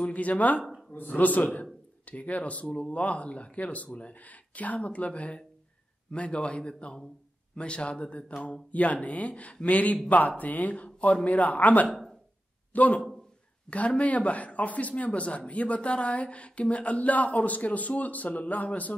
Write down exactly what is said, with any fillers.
रसूल की जमा रसूल है, ठीक है, रसूलुल्लाह अल्लाह के रसूल हैं। क्या मतलब है? मैं गवाही देता हूँ, मैं शहादत देता हूँ, यानी मेरी बातें और मेरा अमल दोनों घर में या बाहर, ऑफिस में या बाजार में, ये बता रहा है कि मैं अल्लाह और उसके रसूल सल्लल्लाहु अलैहि वसल्लम